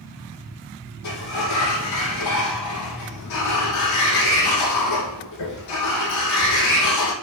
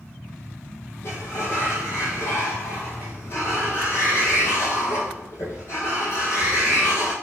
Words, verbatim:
(no speech)